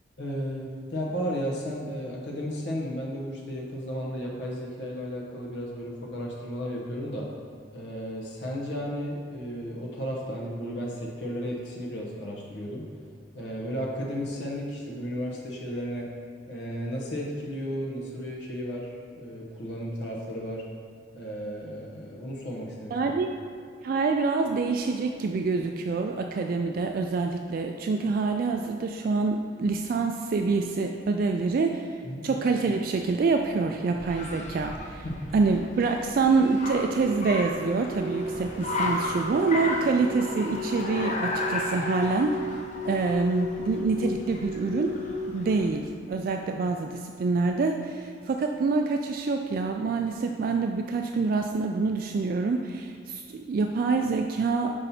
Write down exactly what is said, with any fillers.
Ee, Ya Bahar, ya sen e, akademisyendin. Ben de bu işte yakın zamanda yapay zeka ile alakalı biraz böyle ufak araştırmalar yapıyorum da e, sence hani e, o tarafta hani böyle ben sektörlere etkisini biraz araştırıyordum. E, böyle akademisyenlik işte bu üniversite şeylerine e, nasıl etkiliyor, nasıl bir şey var, e, kullanım tarafları var. E, Onu sormak istedim sana. Yani hikaye biraz değişecek gibi gözüküyor akademide özellikle. Çünkü hali hazırda şu an lisans seviyesi ödevleri çok kaliteli bir şekilde yapıyor yapay zeka. Hani bıraksan te tezi de yazıyor tabii, yüksek lisans şu bu, ama kalitesi, içeriği açıkçası halen e, nitelikli bir ürün değil. Özellikle bazı disiplinlerde. Fakat bundan kaçış yok ya. Maalesef ben de birkaç gündür aslında bunu düşünüyorum. Yapay zeka